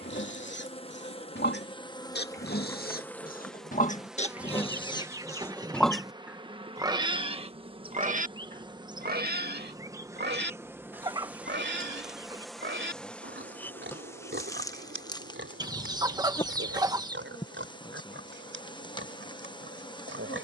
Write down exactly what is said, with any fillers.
(no speech)